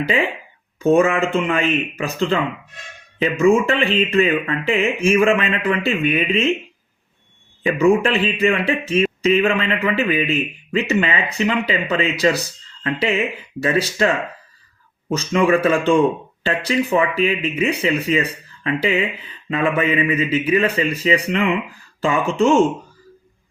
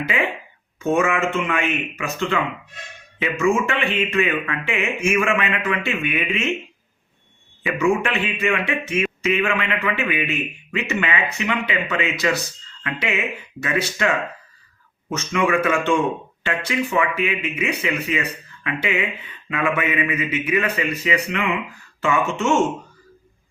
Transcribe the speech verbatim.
అంటే పోరాడుతున్నాయి ప్రస్తుతం. ఏ brutal heat wave అంటే తీవ్రమైనటువంటి వేడి. ఏ బ్రూటల్ హీట్ వేవ్ అంటే తీవ్రమైనటువంటి వేడి విత్ మ్యాక్సిమం టెంపరేచర్స్ అంటే గరిష్ట ఉష్ణోగ్రతలతో touching forty eight degree Celsius అంటే నలభై ఎనిమిది డిగ్రీల సెల్సియస్ను తాకుతూ